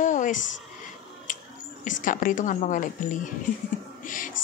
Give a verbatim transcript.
wis wis gak perhitungan pokoknya beli.